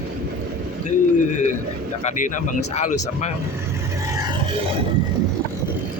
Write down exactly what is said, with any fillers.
Tuh, ya kadina bangsa halus sama.